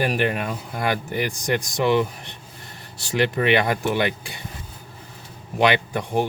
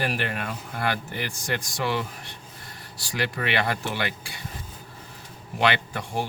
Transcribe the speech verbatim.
in there now. I had it's it's so slippery. I had to like wipe the whole